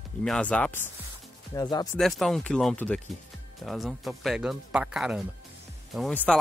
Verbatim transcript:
E minhas apes, minhas apes devem estar a um quilômetro daqui. Então elas vão estar pegando pra caramba. Então vamos instalar.